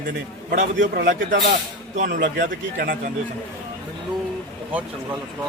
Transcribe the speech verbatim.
ਨੇ ਬੜਾ ਵਧੀਆ ਉਪਰਾਲਾ ਕਿੱਦਾਂ ਦਾ ਤੁਹਾਨੂੰ ਲੱਗਿਆ ਤੇ ਕੀ ਕਹਿਣਾ ਚਾਹੁੰਦੇ ਹੋ? ਮੈਨੂੰ ਬਹੁਤ ਚੰਗਾ ਲੱਗਾ।